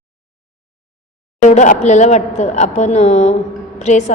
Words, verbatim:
एवढं आपल्याला वाटतं आपण फ्रेश